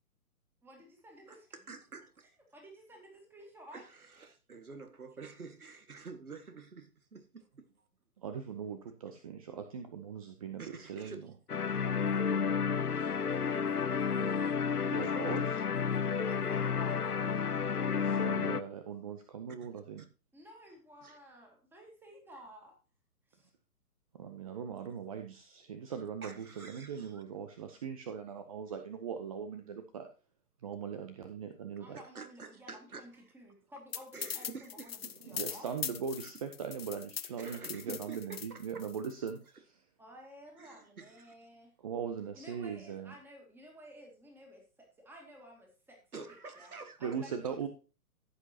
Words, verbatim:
What did you send in the screenshot? What did you send in the screenshot? In so einer Profile. I don't even know who took that screenshot. I think Rononis has been a bit silly now. Unknowns camera roll, I think. No, wow. Don't say that. I mean, I don't know. I don't know why you just he just had to run the booster and anything. It was oh, shall I screenshot? And I, I was like, you know what? Allow me to look like normal little girl in it, and they look like. I'm not normal little girl. I'm twenty-two. Probably older than everyone but one of the here. Yeah, stand the bro. Respect that anybody. And just chill out and get around in the deep. Yeah, no, but listen. What I was gonna say you know is. Uh, I know. You know what it is. We know it's sexy. I know I'm a sexy bitch. Wait, who said that? Oh.